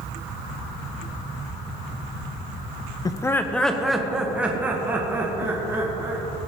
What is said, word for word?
(no speech)